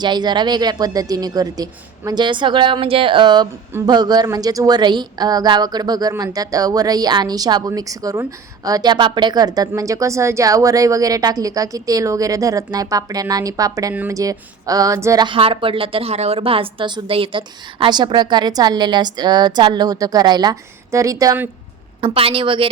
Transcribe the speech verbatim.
आई जरा वेगळ्या पद्धतीने करते. म्हणजे सगळं म्हणजे भगर म्हणजेच वरई, गावाकडे भगर म्हणतात, वरई आणि शाबू मिक्स करून त्या पापड्या करतात. म्हणजे कसं ज्या वरई वगैरे टाकली का की तेल वगैरे धरत नाही पापड्यांना, आणि पापड्यांना म्हणजे जर हार पडला तर हारावर भाजता सुद्धा येतात. अशा प्रकारे चाललेलं असतं चाललं होतं करायला. तर इथं पाणी वगैरे